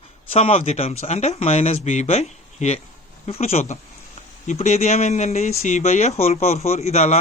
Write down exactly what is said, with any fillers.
Some of the terms అంటే minus B by ఏ. ఇప్పుడు చూద్దాం. ఇప్పుడు ఇది ఏమైందండి, C by A whole power four ఇది అలా